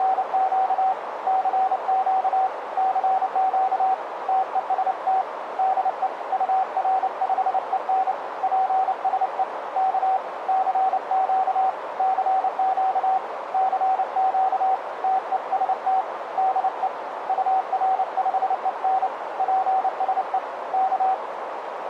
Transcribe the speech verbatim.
(no speech)